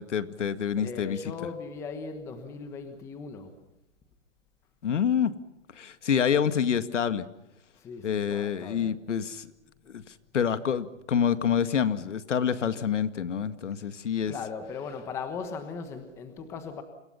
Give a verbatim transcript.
te, te- te viniste de Eh, yo visita. viví ahí en dos mil veintiuno. Mm. Sí, ahí aún seguía estable. Sí, sí, estaba Eh, y estable. pues, pero aco- como, como decíamos, estable falsamente, ¿no? Entonces sí es. Claro, pero bueno, para vos, al menos en, en tu caso